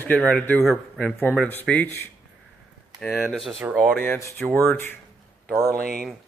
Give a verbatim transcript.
Getting ready to do her informative speech, and this is her audience: George, Darlene,